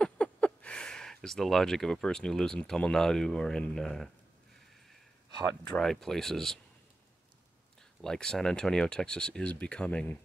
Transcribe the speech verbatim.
is the logic of a person who lives in Tamil Nadu or in uh, hot, dry places like San Antonio, Texas is becoming.